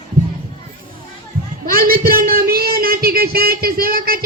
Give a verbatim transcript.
बालमित्रांनो, मी नाटिका शाळेच्या सेवकाचे